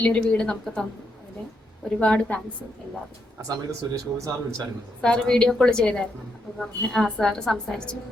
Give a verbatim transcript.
വലിയൊരു വീട് നമുക്ക് തന്നു. അതിന് ഒരുപാട് താങ്ക്സ് എല്ലാവരും. സാർ വീഡിയോ കോൾ ചെയ്തായിരുന്നു. ആ സാർ സംസാരിച്ചു.